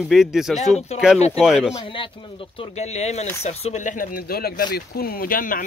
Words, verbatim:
بيدي سرسوب كال وقايه بس. هناك من دكتور قال لي ايمن السرسوب اللي احنا بنديه لك ده بيكون مجمع